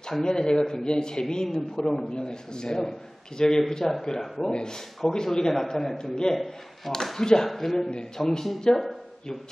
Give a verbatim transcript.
작년에 제가 굉장히 재미있는 포럼을 운영했었어요. 네. 기적의 부자학교라고. 네. 거기서 우리가 나타냈던 게 어, 부자 그러면 네. 정신적, 육적